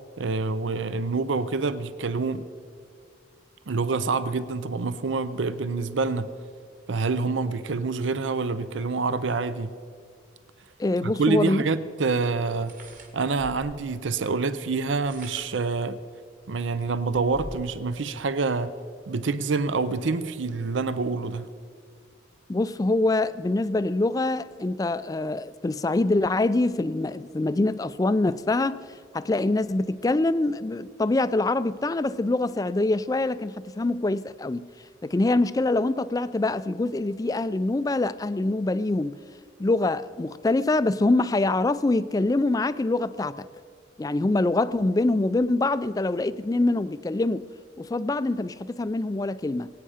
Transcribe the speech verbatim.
آه، والنوبة وكده بيتكلموا لغة صعب جدا تبقى مفهومة ب- بالنسبة لنا. فهل هم ما بيتكلموش غيرها ولا بيتكلموا عربي عادي؟ آه، بص فكل هو دي الم- حاجات آه، أنا عندي تساؤلات فيها. مش آه، ما يعني لما دورت مش مفيش حاجة بتجزم أو بتنفي اللي أنا بقوله ده. بص هو بالنسبة للغة، انت آه، في الصعيد العادي في الم- في مدينة أسوان نفسها هتلاقي الناس بتتكلم طبيعة العربي بتاعنا بس بلغة صعيدية شوية، لكن هتفهمه كويس قوي. لكن هي المشكلة لو انت طلعت بقى في الجزء اللي فيه أهل النوبة، لا أهل النوبة ليهم لغة مختلفة، بس هم هيعرفوا يتكلموا معاك اللغة بتاعتك. يعني هم لغتهم بينهم وبين بعض، انت لو لقيت اتنين منهم بيتكلموا قصاد بعض انت مش هتفهم منهم ولا كلمة.